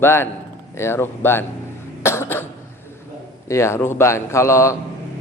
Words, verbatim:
ruhban, ya ruhban. Iya, ruhban. Kalau